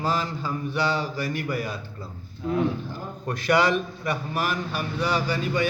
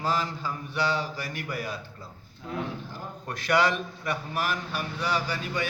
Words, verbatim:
رحمان حمزه غنی به یاد کړم. خوشحال رحمان حمزه غنی به